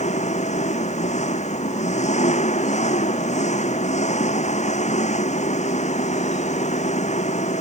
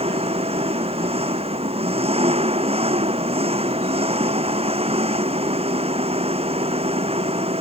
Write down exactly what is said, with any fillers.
(no speech)